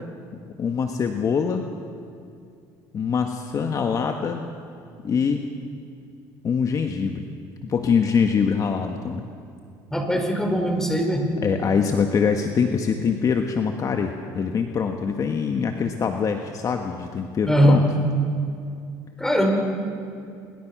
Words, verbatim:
uma cebola, maçã ralada e um gengibre. Um pouquinho de gengibre ralado também. Rapaz, fica bom mesmo isso aí, velho. É, aí você vai pegar esse, tem, esse tempero que chama carê. Ele vem pronto. Ele vem aqueles tabletes, sabe? De tempero uhum. pronto. Caramba.